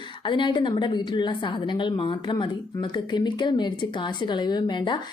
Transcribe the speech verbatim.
അതിനായിട്ട് നമ്മുടെ വീട്ടിലുള്ള സാധനങ്ങൾ മാത്രം മതി. നമുക്ക് കെമിക്കൽ മേടിച്ച് കാശ് കളയുകയും വേണ്ട,